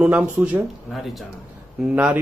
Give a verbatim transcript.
નામ શું છે? નારી ચાણક્ય. નારી